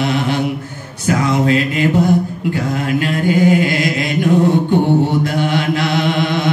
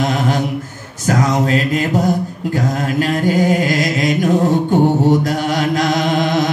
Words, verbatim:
सावडे बा गाना रे नो कुदाना।